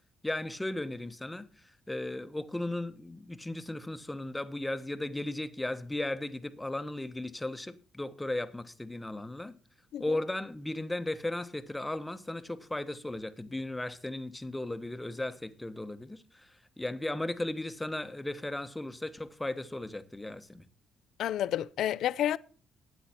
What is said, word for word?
Yani şöyle önereyim sana. Ee, okulunun üçüncü sınıfın sonunda bu yaz ya da gelecek yaz bir yerde gidip alanıyla ilgili çalışıp doktora yapmak istediğin alanla Hı hı. oradan birinden referans letteri alman sana çok faydası olacaktır. Bir üniversitenin içinde olabilir, özel sektörde olabilir. Yani bir Amerikalı biri sana referans olursa çok faydası olacaktır Yasemin. Anladım. E, referans